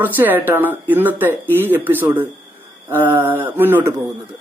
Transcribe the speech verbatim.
തുടർച്ചയായിട്ടാണ് ഇന്നത്തെ ഈ എപ്പിസോഡ് മുന്നോട്ട് പോകുന്നത്.